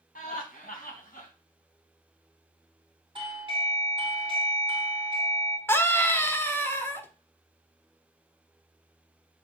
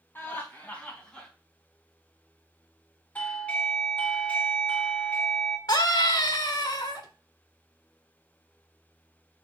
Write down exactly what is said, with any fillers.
(no speech)